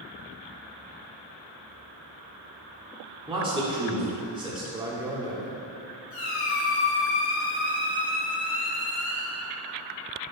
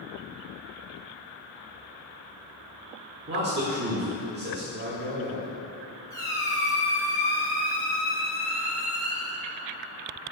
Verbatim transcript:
What's the truth? Said Scribe.